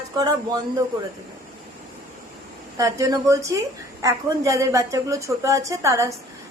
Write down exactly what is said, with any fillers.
কাজ করা বন্ধ করে দেবে। তার জন্য বলছি এখন যাদের বাচ্চাগুলো ছোট আছে তারা